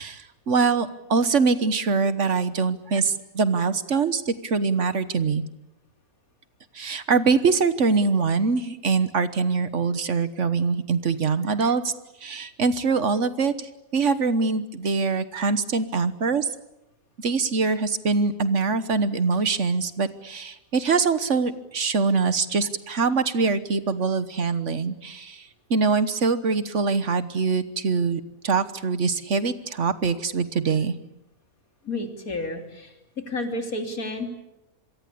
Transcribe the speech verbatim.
while also making sure that I don't miss the milestones that truly matter to me. Our babies are turning one, and our ten year olds are growing into young adults. And through all of it, we have remained their constant anchors. This year has been a marathon of emotions, but it has also shown us just how much we are capable of handling. You know, I'm so grateful I had you to talk through these heavy topics with today. Me too. The conversation